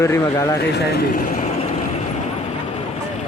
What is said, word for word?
Magaalaa keessa hindi.